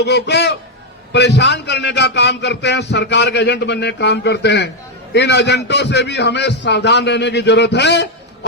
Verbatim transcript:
लोगों को परेशान करने का काम करते हैं, सरकार के एजेंट बनने का काम करते हैं। इन एजेंटों से भी हमें सावधान रहने की जरूरत है।